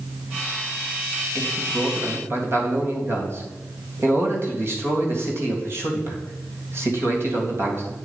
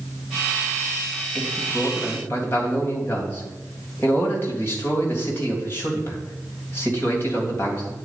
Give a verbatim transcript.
Northland by the Babylonian gods in order to destroy the city of Shulk, situated on the banks of